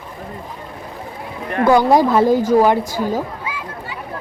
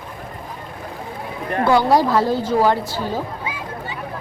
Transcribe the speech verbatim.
গঙ্গায় ভালোই জোয়ার ছিল।